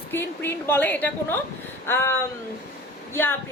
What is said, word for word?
screen print বলে, এটা কোনো ইয়া